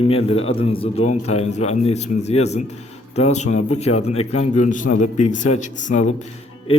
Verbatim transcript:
Bilmeyenlere adınızı, doğum tarihinizi ve anne isminizi yazın. Daha sonra bu kağıdın ekran görüntüsünü alıp, bilgisayar çıktısını alıp